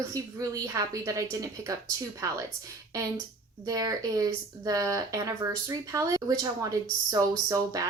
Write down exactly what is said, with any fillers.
really, really happy that I didn't pick up two palettes. And there is the anniversary palette, which I wanted so, so bad.